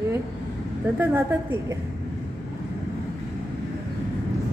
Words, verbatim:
Tata natati.